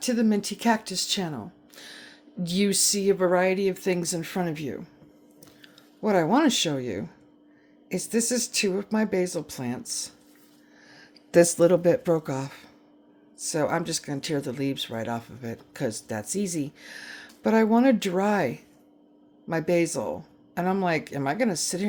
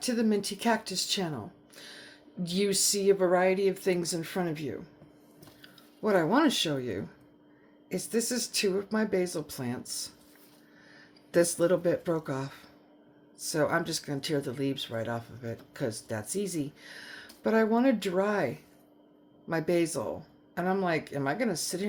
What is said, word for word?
to the Minty Cactus channel. You see a variety of things in front of you. What I want to show you is this is two of my basil plants. This little bit broke off, so I'm just going to tear the leaves right off of it because that's easy. But I want to dry my basil, and I'm like, am I going to sit here